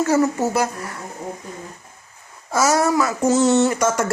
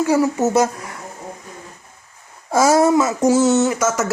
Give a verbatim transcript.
Ganun po ba? Ah, ma- kung tatagal